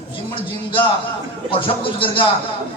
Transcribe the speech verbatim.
gym जिमगा और सब कुछ करगा